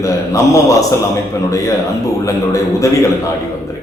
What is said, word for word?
நம்ம வாசல் அமைப்பினுடைய அன்பு உள்ளங்களுடைய உதவிகளை நாடி வந்திருக்கு.